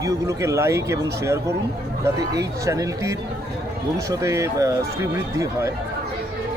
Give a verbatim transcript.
ভিডিওগুলোকে like এবং share করুন যাতে এই চ্যানেলটির ভবিষ্যতে শ্রীবৃদ্ধি হয়।